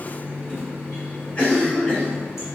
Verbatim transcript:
(no speech)